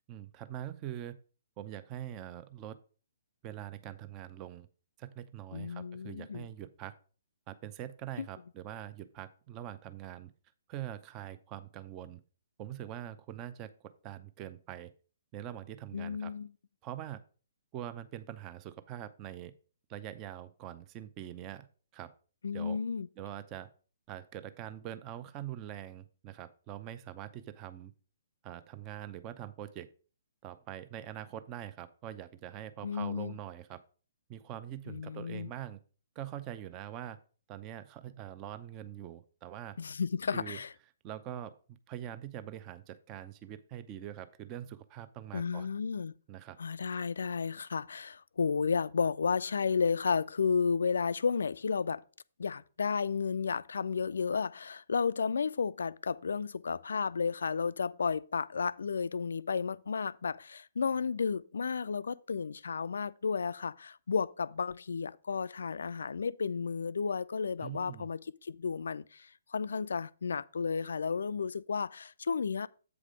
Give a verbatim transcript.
อืม ถัดมาก็คือผมอยากให้ เอ่อ ลดเวลาในการทำงานลงสักเล็กน้ออืยครับ ก็คืออยากให้ม หยุดพัก ตัดเป็นเซตก็ได้ครับ หรือว่าหยุดพักระหว่างทำงาน เพื่อคลายความกังวล ผมรู้สึกว่าคุณน่าจะกดดันเกินไปในระหว่างที่ทอืำงานครับ ม เพราะว่ากลัวมันเป็นปัญหาสุขภาพในระยะยาวก่อนสิ้นปีเนี้ยครับ อืเดี๋ยว เดี๋ม ยวเราอาจจะ อ่า เกิดอาการ เบิร์นเอาต์ ขั้นรุนแรงนะครับ แล้วไม่สามารถที่จะทำ อ่า ทำงาน หรือว่าทำพรอเจกต์ต่อไปในอนาคตได้ครับ ก็อยากจะให้อืเพลา ๆ ลงหม น่อยครับ มีความยืดหอยืุ่นกับตัวเองม บ้าง ก็เข้าใจอยู่นะว่าตอนเนี้ย ข เอ่อ ร้อนเงินอยู่ แต่ว่าคค่ืะ อเราก็พยายามที่จะบริหารจัดการชีวิตให้ดีด้วยครับ คือเรื่องสุขภาพต้องอมาา ก่อนนะครับ อา ได้ ได้ค่ะ โอ้โฮ อยากบอกว่าใช่เลยค่ะ คือเวลาช่วงไหนที่เราแบบ อยากได้เงิน อยากทำเยอะ ๆ อะ เราจะไม่โฟกัสกับเรื่องสุขภาพเลยค่ะ เราจะปล่อยปละละเลยตรงนี้ไปมาก ๆ แบบนอนดึกมาก แล้วก็ตื่นเช้ามากด้วยอะค่ะ บวกกับบางทีอะก็ทานอาหารไม่เป็นมื้อด้วย ก็เลยอแืบบว่าพอม มาคิด ๆ ดูมันค่อนข้างจะหนักเลยค่ะ แล้วเริ่มรู้สึกว่าช่วงเนี้ย